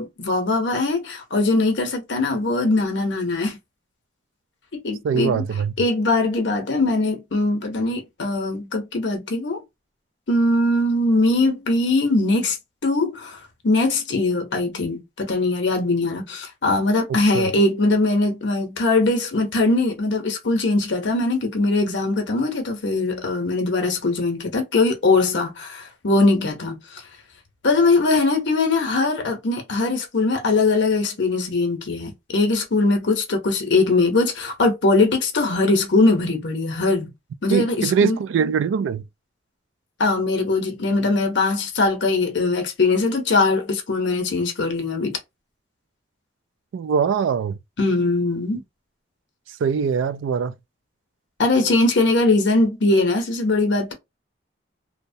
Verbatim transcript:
वाह वाह वाह है। और जो नहीं कर सकता ना वो नाना नाना है। एक, सही बात है भाई। एक, एक बार की बात है, मैंने अम, पता नहीं अ, कब की बात थी वो, may be next to next year I think, पता नहीं यार, याद भी नहीं आ रहा। अ, मतलब है अच्छा। एक, मतलब मैंने थर्ड थर्ड नहीं, मतलब स्कूल चेंज किया था मैंने, क्योंकि मेरे एग्जाम खत्म हुए थे, तो फिर अ, मैंने दोबारा स्कूल ज्वाइन किया था, कोई और सा वो नहीं किया था। पता मैं वो है ना कि मैंने हर अपने हर स्कूल में अलग अलग एक्सपीरियंस गेन किया है, एक स्कूल में कुछ तो कुछ एक में कुछ। और पॉलिटिक्स तो हर स्कूल में भरी पड़ी है, हर, मुझे कितनी लगता है कितनी स्कूल। स्कूल चेंज करी तुमने? आ, मेरे को जितने, मतलब मेरे पाँच साल का एक्सपीरियंस है, तो चार स्कूल मैंने चेंज कर लिया अभी तक। वाह। हम्म। सही है यार तुम्हारा। अरे चेंज करने का रीजन ये है ना, सबसे बड़ी बात,